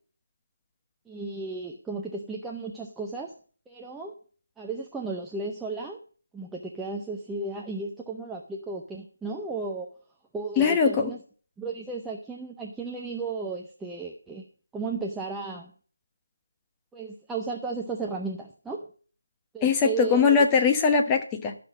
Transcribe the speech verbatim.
y como que te explica muchas cosas, pero a veces cuando los lees sola, como que te quedas así de, ah, ¿y esto cómo lo aplico o qué? ¿No? O, o Claro, co terminas, pero dices, ¿a quién, a quién le digo, este, eh, cómo empezar a, pues, a usar todas estas herramientas, ¿no? exacto, ¿cómo lo Pero aterrizo a la práctica?